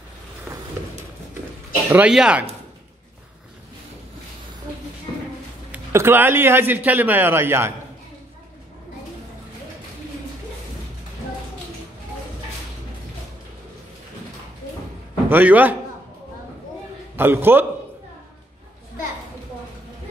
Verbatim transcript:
ريان، اقرأ لي هذه الكلمة يا ريان. أيوة، القط